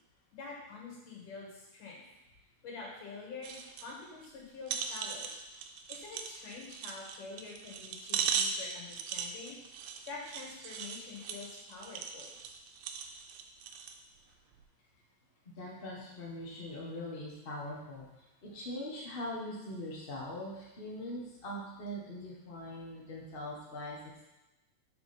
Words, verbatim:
That honesty builds strength. Without failure, confidence would feel shallow. Isn't it strange how failure can lead to deeper understanding? That transformation feels powerful. That transformation really is powerful. It changed how you see yourself. Humans often define themselves by success